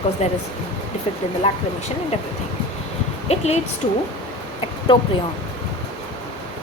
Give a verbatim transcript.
because there is defect in the lacrimation and everything. It leads to ectoprion.